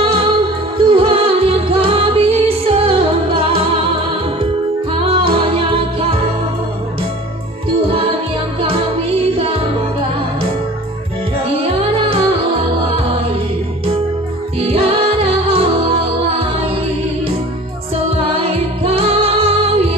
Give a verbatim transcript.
Tuhan yang kami sembah, hanya Kau, Tuhan yang kami bangga. Tiada Allah lain, tiada Allah lain selain Kau.